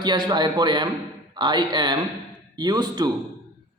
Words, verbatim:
কি আসবে? আই এর পরে M, I am use to